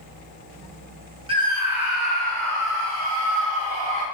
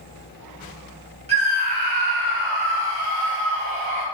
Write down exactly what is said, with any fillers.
(no speech)